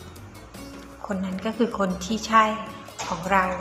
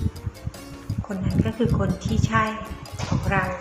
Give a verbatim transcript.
คนนั้นก็คือคนที่ใช่ของเรา